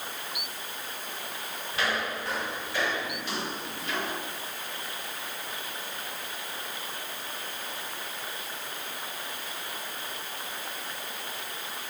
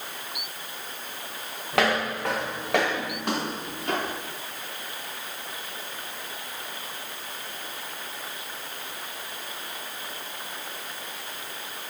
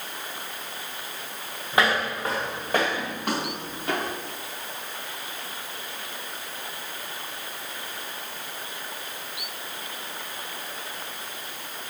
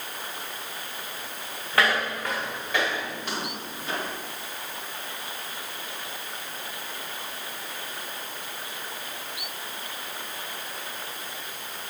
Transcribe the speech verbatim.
(no speech)